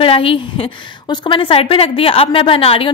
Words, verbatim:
कढ़ाई, उसको मैंने साइड पे रख दिया। अब मैं बना रही हूँ